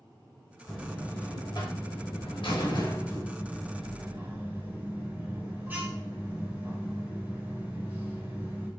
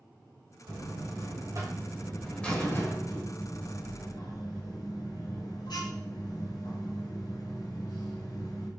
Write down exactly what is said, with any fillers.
(no speech)